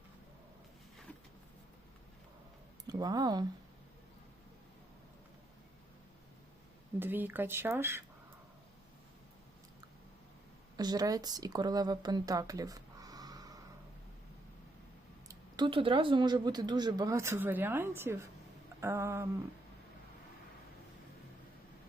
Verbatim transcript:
Вау! Двійка чаш, жрець і королева пентаклів. Тут одразу може бути дуже багато варіантів. Ем...